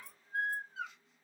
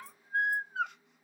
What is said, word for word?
(no speech)